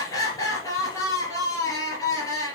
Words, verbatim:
(no speech)